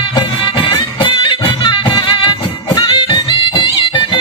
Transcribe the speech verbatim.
(no speech)